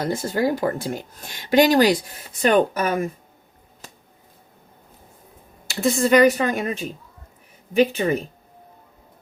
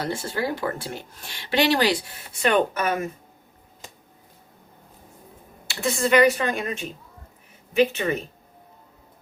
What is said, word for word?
And this is very important to me. But anyways, so um, this is a very strong energy. Victory.